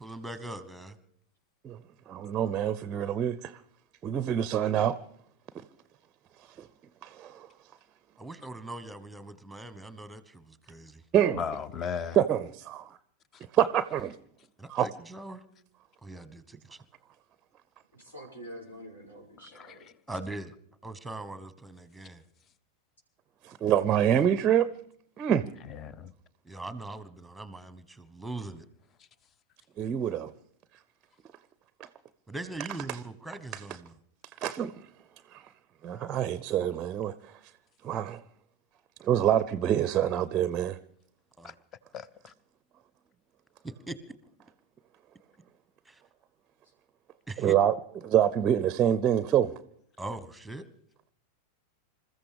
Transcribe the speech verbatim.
Pull it back up, man. I don't know, man. Figure it out. We we can figure something out. I wish I would have known y'all when y'all went to Miami. I know that trip was crazy. Oh man. Did I take a shower? Oh yeah, I did take a shower. Funky ass don't even know we showered. I did. I was showering while I was playing that game. No Miami trip? Mm. Yeah. Yeah, I know I would have been on that Miami trip losing it. Yeah, you would have. But they said you was a little cracking something. I ain't saying, man. It was, wow. There was a lot of people hitting something out there, man. There's a lot, there's a lot of people hitting the same thing, too. Oh, shit.